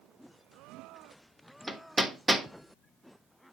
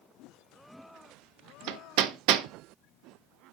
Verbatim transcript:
(no speech)